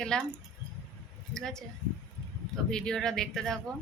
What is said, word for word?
গেলাম, ঠিক আছে? তো ভিডিওটা দেখতে থাকো।